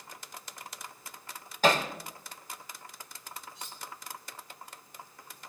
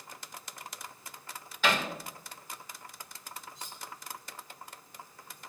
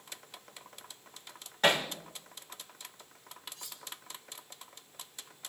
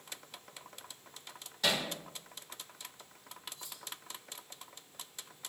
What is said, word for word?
(no speech)